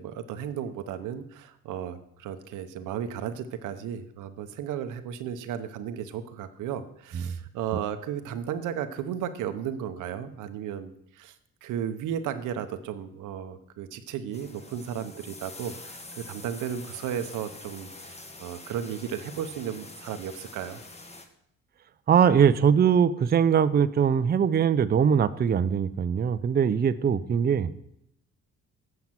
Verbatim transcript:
뭐 어떤 행동보다는 어 그렇게 이제 마음이 가라앉을 때까지 한번 생각을 해 보시는 시간을 갖는 게 좋을 것 같고요. 음. 음. 어 그 담당자가 그분밖에 없는 건가요? 아니면 그 위의 단계라도 좀 어 그 직책이 높은 사람들이라도 그 담당되는 부서에서 좀 어 그런 얘기를 해볼 수 있는 사람이 없을까요? 아 예. 저도 그 생각을 좀 해 보긴 했는데 너무 납득이 안 되니깐요. 근데 이게 또 웃긴 게